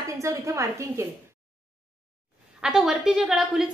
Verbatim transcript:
तीन जर इथे मार्किंग केले. आता वरती जे गळा खोलीचं